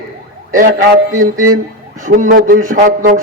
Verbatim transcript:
এক আট তিন তিন শূন্য দুই সাত নং